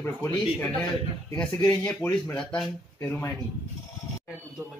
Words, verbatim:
Polis kerana dengan segeranya polis mendatang ke rumah ini untuk